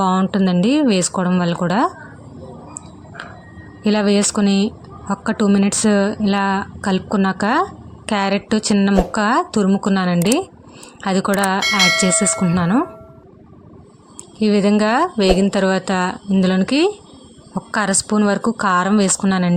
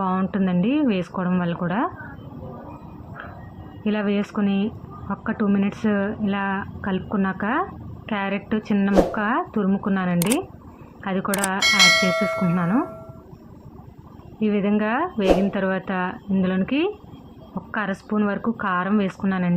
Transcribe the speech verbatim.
బాగుంటుందండి వేసుకోవడం వల్ల కూడా. ఇలా వేసుకొని ఒక్క టూ మినిట్స్ ఇలా కలుపుకున్నాక క్యారెట్ చిన్న ముక్క తురుముకున్నానండి, అది కూడా యాడ్ చేసేసుకుంటున్నాను. ఈ విధంగా వేగిన తర్వాత ఇందులోనికి ఒక్క అర స్పూన్ వరకు కారం వేసుకున్నానండి.